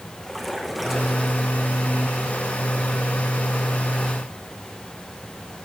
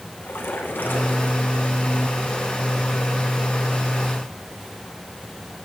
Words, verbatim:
(no speech)